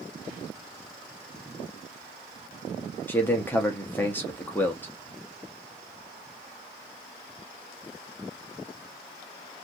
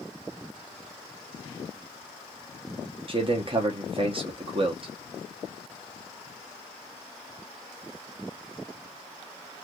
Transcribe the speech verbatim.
She had then covered her face with the quilt.